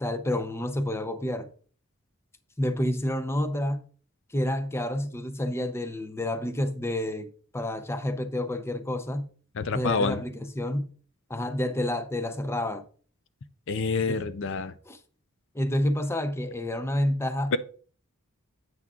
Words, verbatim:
tal, pero uno no se podía copiar. Después hicieron otra, que era que ahora si tú te salías del, de la aplicación de, para ChatGPT o cualquier cosa, Me te salías de la atrapaban. aplicación, ajá, ya te la, te la cerraban. Entonces, Herda. entonces, ¿qué pasaba? Que era una ventaja, Pe-